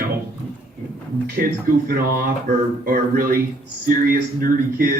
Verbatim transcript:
you know, kids goofing off or, or really serious nerdy kids.